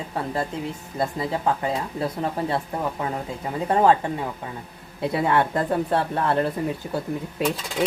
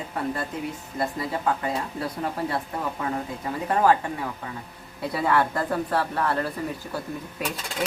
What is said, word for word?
पंधरा ते वीस लसणाच्या पाकळ्या. लसूण आपण जास्त वापरणार त्याच्यामध्ये, कारण वाटण नाही वापरणार. याच्यामध्ये अर्धा चमचा आपला आलं लसूण मिरची कोथिंबीरची पेस्ट,